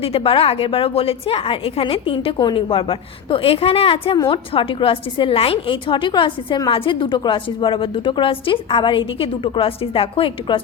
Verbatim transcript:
দিতে পারো, আগের বারও বলেছি। আর এখানে তিনটে কৌণিক বরাবর। তো এখানে আছে মোট ছটি ক্রস স্টিচের লাইন। এই ছটি ক্রস স্টিচের মাঝে দুটো ক্রস স্টিচ বরাবর দুটো ক্রস স্টিচ, আবার এইদিকে দুটো ক্রস স্টিচ, দেখো একটি ক্রস